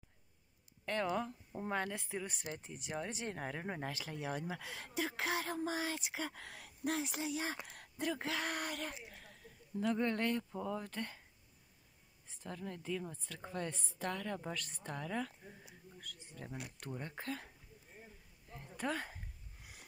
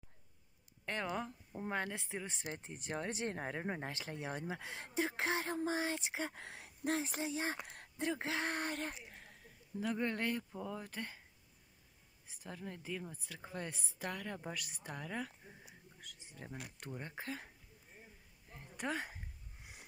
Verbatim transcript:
Evo, u manastiru Sveti Đorđe i naravno našla ja odmah drugara Mačka, našla ja drugara. Mnogo je lepo ovde, stvarno je divno, crkva je stara, baš stara, iz vremena Turaka. Eto,